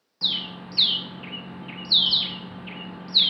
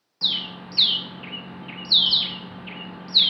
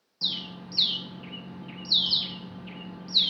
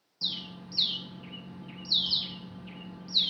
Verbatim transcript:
(no speech)